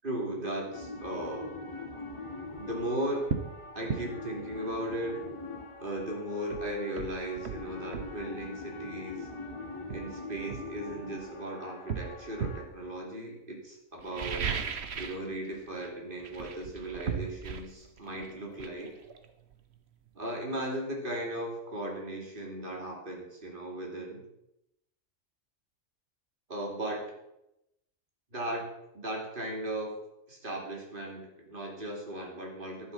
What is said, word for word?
True, that's uh, the more I keep thinking about it, uh, the more I realize, you know, that building cities in space isn't just about architecture or technology. It's about, you know, redefining what the civilizations might look like. Uh, imagine the kind of coordination that happens, you know, within, uh, but that that kind of establishment, not just one, but multiple